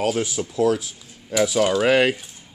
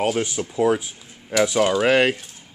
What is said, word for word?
All this supports S R A.